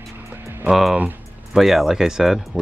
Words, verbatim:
Um, but yeah, like I said,